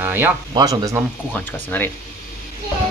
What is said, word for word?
Ja, važno da znam kuhančka se naredi.